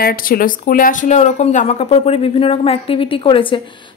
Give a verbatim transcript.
add ছিল স্কুলে আসলে ওরকম জামা কাপড় পরে বিভিন্ন রকম অ্যাক্টিভিটি করেছে